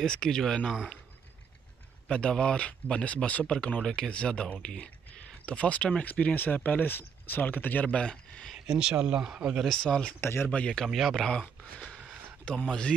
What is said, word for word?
इसकी जो है ना पैदावार बनिस्बत सुपर कैनोला के ज़्यादा होगी। तो फर्स्ट टाइम एक्सपीरियंस है, पहले साल का तजर्बा है। इंशाल्लाह अगर इस साल तजर्बा ये कामयाब रहा तो मज़ीद